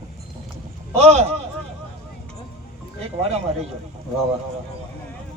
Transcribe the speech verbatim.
એક વાડામાં રહી ગયો. વાહ વાહ.